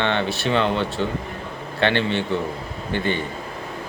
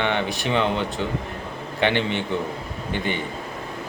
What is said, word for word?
విషయం అవ్వచ్చు. కానీ మీకు ఇది